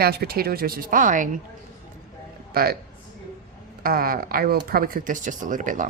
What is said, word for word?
mashed potatoes, which is fine, but uh, I will probably cook this just a little bit longer.